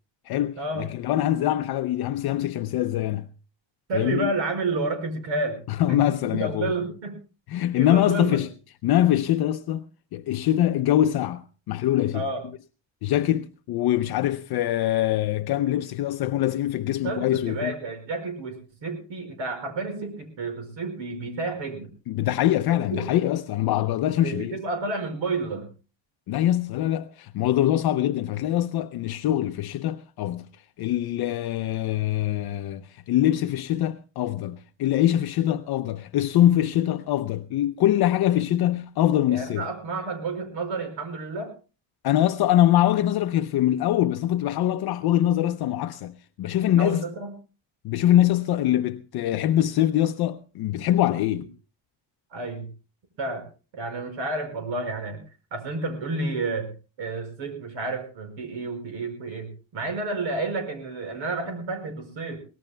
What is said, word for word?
حلو. اه. لكن لو انا هنزل اعمل حاجه بايدي، همسك همسك شمسيه ازاي انا؟ خلي بقى فاهمني؟ العامل اللي وراك يمسكها لك. مثلا يا اخويا. يضلل. انما يا اسطى في الش... يضللك. انما في الشتاء يا اسطى، الشتاء الجو ساقع محلوله يا سيدي، اه. تلبس جاكيت ومش عارف آه، كام لبس كده اصلا يكون لازقين في الجسم كويس بس يا ويكون. باشا الجاكيت والسيفتي، انت حرفيا السيفتي في في الصيف بي- بيسيح رجلك. ده حقيقه فعلا، ده حقيقه يا اسطى، انا ما بقدرش امشي بيه يا اسطى. بتبقى طالع من بويلر. لا يا اسطى، لا لا، الموضوع ده موضوع صعب جدا. فهتلاقي يا اسطى ان الشغل في الشتاء افضل، ال- آه، اللبس في الشتاء افضل، العيشه في الشتاء افضل، الصوم في الشتاء افضل، كل حاجه في الشتاء افضل من يعني انا الصيف. اقنعتك بوجهة نظري الحمد لله. انا يا اسطى انا مع وجهه نظرك في من الاول، بس انا كنت بحاول اطرح وجهه نظر يا اسطى معاكسه. بشوف بتحاول الناس تطلع. بشوف الناس يا اسطى اللي بتحب الصيف دي يا اسطى بتحبه على ايه؟ ايوه فعلا، يعني مش عارف والله، يعني اصل انت بتقول لي آه، آه، الصيف مش عارف في ايه وفي ايه وفي ايه، مع ان انا اللي قايل لك ان ان انا بحب فاكهة الصيف.